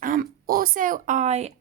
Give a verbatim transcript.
Um, also, I